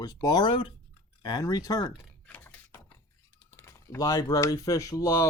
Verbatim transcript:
was borrowed and returned. Library fish love